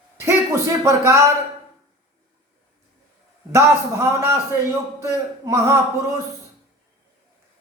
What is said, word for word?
ठीक उसी प्रकार दास भावना से युक्त महापुरुष